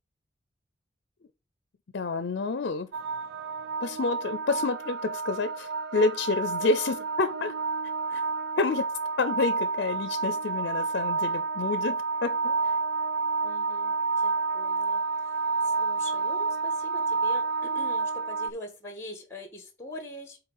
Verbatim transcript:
Да, ну, посмотрим посмотрю, так сказать, лет через десять, кем я стану и какая личность у меня на самом деле будет. Мгм. Тя поняла. Слушай, ну, спасибо тебе, что поделилась своей, э, историей.